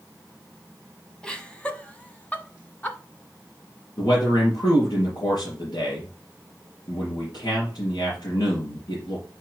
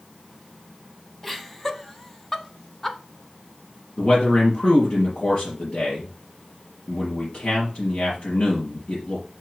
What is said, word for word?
The weather improved in the course of the day, and when we camped in the afternoon, it looked